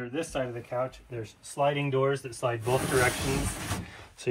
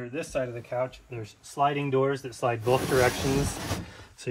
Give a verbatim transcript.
This side of the couch, there's sliding doors that slide both directions. So